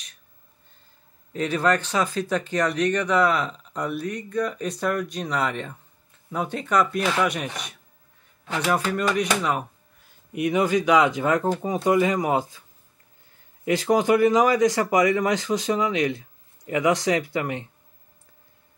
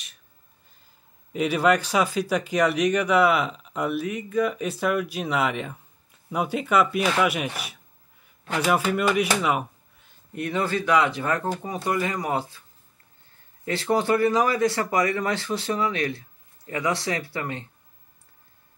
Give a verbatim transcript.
Ele vai com essa fita aqui, a liga da a liga extraordinária. Não tem capinha, tá, gente? Mas é um filme original. E novidade, vai com controle remoto. Esse controle não é desse aparelho, mas funciona nele. É da Sempre também.